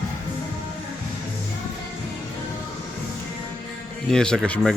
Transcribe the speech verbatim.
Nie jest jakaś mega